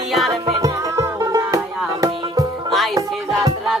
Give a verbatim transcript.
আর মেনে নেব না আমি আইছে যাত্রা